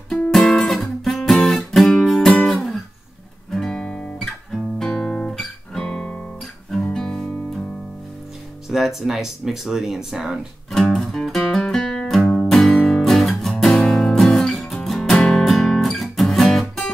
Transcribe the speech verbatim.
So that's a nice Mixolydian sound.